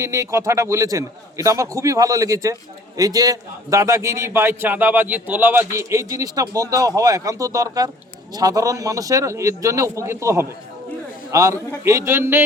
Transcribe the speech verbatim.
নিয়ে কথাটা বলেছেন, এটা আমার খুবই ভালো লেগেছে। এই যে দাদাগিরি বা চাঁদাবাজি তোলাবাজি এই জিনিসটা বন্ধ হওয়া একান্ত দরকার, সাধারণ মানুষের এর জন্য উপকৃত হবে। আর এই জন্যে